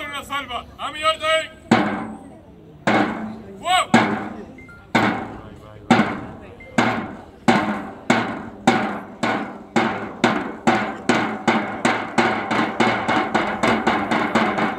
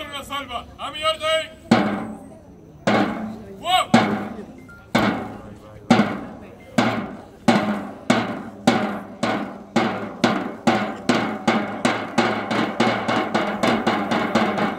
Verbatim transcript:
La salva, a mi orden. ¡Wow!